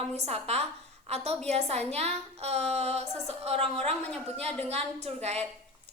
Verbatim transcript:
wisata atau biasanya eh, orang-orang menyebutnya dengan tour guide.